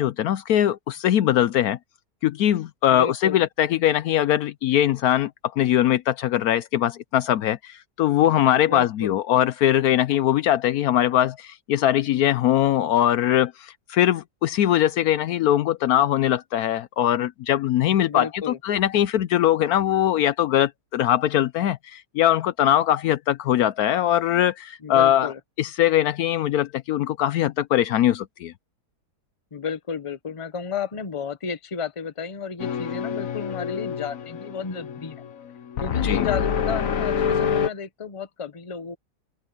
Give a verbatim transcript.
होते हैं ना उसके उससे ही बदलते हैं क्योंकि अ, उसे भी बिल्कुल। लगता है कि कहीं न कहीं अगर ये इंसान अपने जीवन में इतना अच्छा कर रहा है, इसके पास इतना सब है, तो वो हमारे पास भी बिल्कुल। हो और फिर कहीं न कहीं वो भी चाहता है कि हमारे पास ये सारी चीज़ें हों और फिर उसी वजह से कहीं न कहीं लोगों को तनाव होने लगता है और जब नहीं मिल पाती है तो बिल्कुल। कहीं न कहीं फिर जो लोग हैं ना वो या तो गलत राह पे चलते हैं या उनको तनाव काफ़ी हद तक हो जाता है और अ, बिल्कुल। इससे कहीं न कहीं मुझे लगता है कि उनको काफ़ी हद तक परेशानी हो सकती है। बिल्कुल, बिल्कुल। मैं कहूँगा आपने बहुत ही अच्छी बातें बताई और ये चीज़ें ना बिल्कुल हमारे लिए जानने की बहुत ज़रूरी है। क्योंकि ये जी। जागरूकता ना आज के समय में देखता हूँ बहुत कम ही लोगों